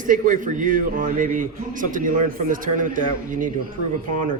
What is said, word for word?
Takeaway for you on maybe something you learned from this tournament that you need to improve upon or